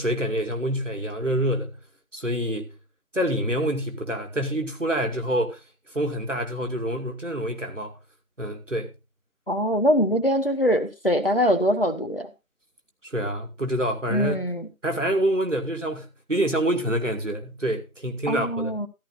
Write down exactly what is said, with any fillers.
水感觉也像温泉一样热热的，所以在里面问题不大，但是一出来之后风很大之后就容真的容易感冒。嗯，对。哦，那你那边就是水大概有多少度呀？水啊，不知道，反正嗯，哎，反正温温的，就像有点像温泉的感觉，对，挺挺暖和的。哦。